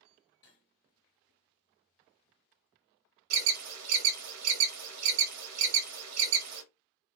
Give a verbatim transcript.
(no speech)